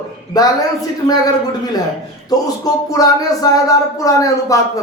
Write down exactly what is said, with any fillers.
balance sheet में अगर goodwill है तो उसको पुराने साझेदार पुराने अनुपात में